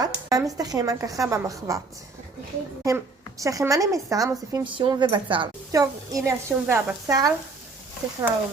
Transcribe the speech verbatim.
להעמיס את החמאה ככה במחבת. כשהחמאה נמסה מוסיפים שום ובצל. טוב, הנה השום והבצל. צריך לערבב.